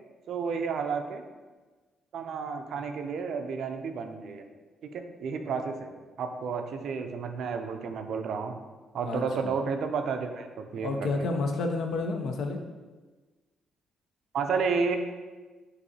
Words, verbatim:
सो वही हला के खाना खाने के लिए बिरयानी भी बन रही है। ठीक है, यही प्रोसेस है। आपको अच्छे से समझ में आया बोल के मैं बोल रहा हूँ, और थोड़ा सा अच्छा, डाउट है तो बता दे, मैं तो क्लियर और कर क्या क्या दूंगा। मसाला देना पड़ेगा? मसाले? मसाले यही है,